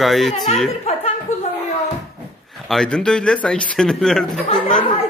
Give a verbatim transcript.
Gayet iyi. Paten kullanıyor. Aydın da öyle. Sanki senelerdir kullanıyor.